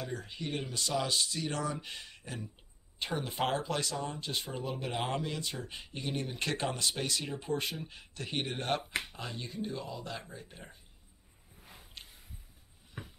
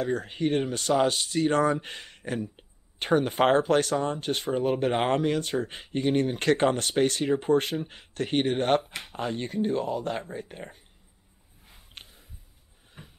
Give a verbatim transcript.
have your heated and massaged seat on and turn the fireplace on just for a little bit of ambience, or you can even kick on the space heater portion to heat it up. Uh, you can do all that right there.